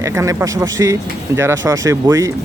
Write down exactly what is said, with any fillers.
এখানে পাশাপাশি যারা সরাসরি বই